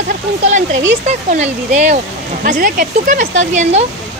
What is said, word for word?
Hacer junto la entrevista con el video. Así de que tú que me estás viendo,